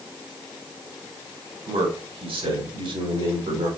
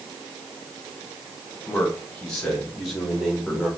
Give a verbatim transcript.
Merck, he said, using the name for Merck.